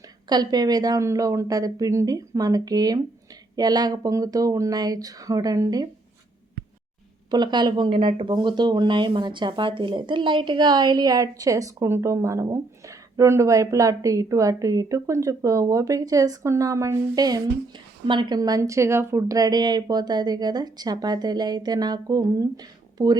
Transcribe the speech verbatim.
కలిపే విధానంలో ఉంటుంది పిండి. మనకి ఎలాగ పొంగుతూ ఉన్నాయి చూడండి, పులకాలు పొంగినట్టు పొంగుతూ ఉన్నాయి మన చపాతీలు. అయితే లైట్గా ఆయిల్ యాడ్ చేసుకుంటూ మనము రెండు వైపులా అటు ఇటు అటు ఇటు కొంచెం ఓపిక చేసుకున్నామంటే మనకి మంచిగా ఫుడ్ రెడీ అయిపోతుంది కదా. చపాతీలు అయితే నాకు పూరి